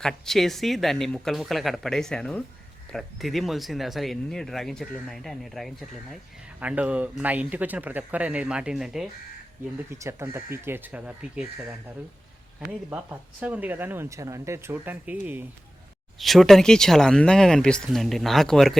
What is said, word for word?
Cut చేసి దాన్ని ముక్కలు ముక్కలు అక్కడ పడేసాను. ప్రతిదీ మొలిసింది. అసలు ఎన్ని డ్రాగన్ చెట్లు ఉన్నాయంటే అన్ని డ్రాగన్ చెట్లు ఉన్నాయి. అండ్ నా ఇంటికి వచ్చిన ప్రతి ఒక్కరు అనేది మాట ఏంటంటే ఎందుకు ఈ చెత్త అంతా పీకేయచ్చు కదా పీకేయచ్చు కదా అంటారు. కానీ ఇది బాగా పచ్చగా ఉంది కదా అని ఉంచాను. అంటే చూడటానికి చూడటానికి చాలా అందంగా కనిపిస్తుందండి నాకు వరకు.